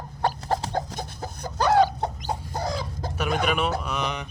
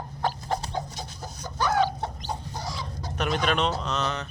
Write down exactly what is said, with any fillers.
तर मित्रांनो